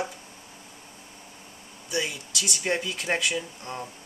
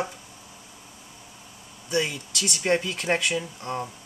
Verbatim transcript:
the T C P I P connection. Um,